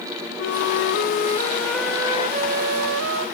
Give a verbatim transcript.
(no speech)